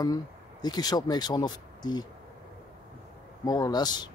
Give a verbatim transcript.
Um, Hiki Shop makes one of the more or less